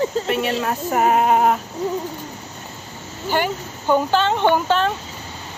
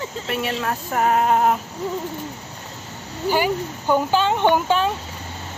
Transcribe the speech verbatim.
Pengen masak. Heng, Hong Tang, Hong Tang.